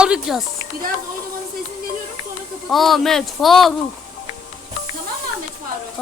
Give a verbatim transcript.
Faruk yaz. Biraz oynamanın sesini veriyorum sonra kapatıyorum. Ahmet Faruk. Tamam mı Ahmet Faruk?